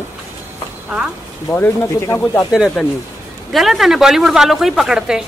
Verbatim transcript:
हाँ, बॉलीवुड में कुछ ना कुछ आते रहता नहीं। गलत है ना, बॉलीवुड वालों को ही पकड़ते।